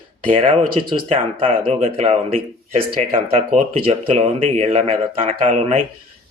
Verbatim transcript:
తీరా వచ్చి చూస్తే అంతా అధోగతిలా ఉంది. ఎస్టేట్ అంతా కోర్టు జప్తులో ఉంది. ఇళ్ల మీద తనఖాలున్నాయి.